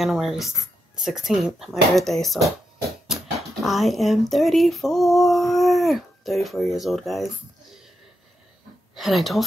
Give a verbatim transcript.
January sixteenth, my birthday, so I am thirty-four. thirty-four years old, guys. And I don't